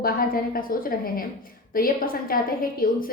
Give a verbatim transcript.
बाहर जाने का सोच रहे हैं तो ये पर्सन चाहते हैं कि उनसे